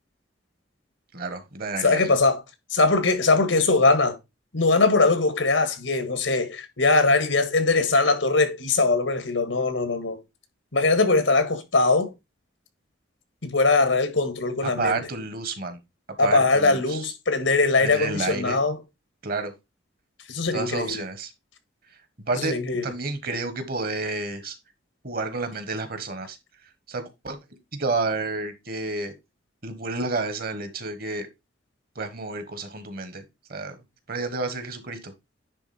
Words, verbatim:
Claro, yo también haría ¿Sabes qué eso. pasa? ¿Sabes por qué? ¿Sabes por qué eso gana? No gana por algo que vos creas así, eh, no sé, voy a agarrar y voy a enderezar la torre de Pisa o algo por el estilo. No, no, no, no. Imagínate poder estar acostado y poder agarrar el control con la Apagar tu mente. luz, man. Apagar tu Apagar la luz. luz, prender el aire Prender el aire. acondicionado. Claro. Eso sería Todas esas increíble. opciones. Eso sería Aparte, increíble. también creo que podés jugar con las mentes de las personas. O sea, ¿cuánta crítica va a haber que le vuele la cabeza el hecho de que puedas mover cosas con tu mente? O sea, prácticamente va a ser Jesucristo.